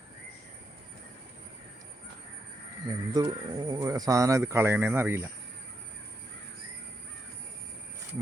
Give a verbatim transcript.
എന്ത് സാധനം ഇത് കളയണേന്ന് അറിയില്ല.